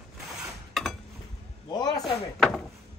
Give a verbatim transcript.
Boa, Samir.